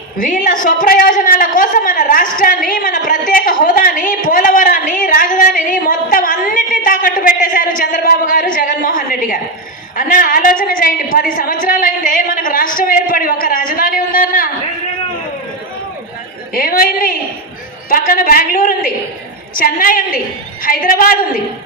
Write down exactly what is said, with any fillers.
వీళ్ళ స్వప్రయోజనాల కోసం మన రాష్ట్రాన్ని, మన ప్రత్యేక హోదాని, పోలవరాన్ని, రాజధానిని మొత్తం అన్నిటినీ తాకట్టు పెట్టేశారు చంద్రబాబు గారు, జగన్మోహన్ రెడ్డి గారు. అన్న ఆలోచన చేయండి, పది సంవత్సరాలు అయిందే మనకు రాష్ట్రం ఏర్పడి, ఒక రాజధాని ఉందా అన్న? ఏమైంది? పక్కన బెంగళూరు ఉంది, చెన్నై ఉంది, హైదరాబాద్ ఉంది.